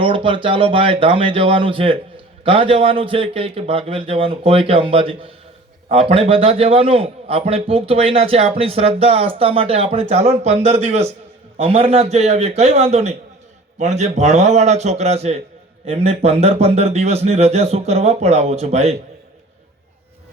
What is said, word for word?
Road પર ચાલો ભાઈ ધામે જવાનું છે, ક્યાં જવાનું છે કે ભાગવેલ જવાનું, કોઈ કે અંબાજી, આપણે બધા જવાનું, આપણે પુખ્ત વયના છે, આપણી શ્રદ્ધા આસ્થા માટે આપણે ચાલો ને પંદર દિવસ અમરનાથ જઈ આવીએ, કઈ વાંધો નહીં. પણ જે ભણવા વાળા છોકરા છે એમને પંદર પંદર દિવસની રજા શું કરવા પડાવો છો ભાઈ?